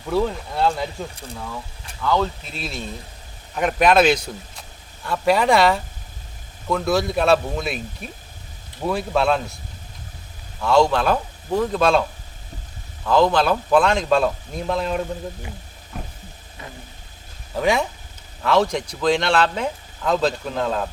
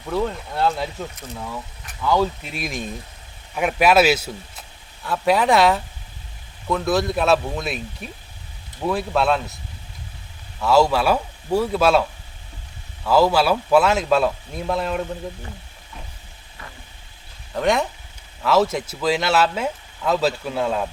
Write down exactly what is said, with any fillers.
ఇప్పుడు అలా నడిచి వస్తున్నాం, ఆవులు తిరిగి అక్కడ పేడ వేస్తుంది. ఆ పేడ కొన్ని రోజులకి అలా భూమిలో ఇంకి భూమికి బలాన్ని ఇస్తుంది. ఆవు మలం భూమికి బలం, ఆవు మలం పొలానికి బలం. నీ బలం ఎవరికి పనికొద్ది? అవునా? ఆవు చచ్చిపోయినా లాభమే, ఆవు బతుకున్నా లాభమే.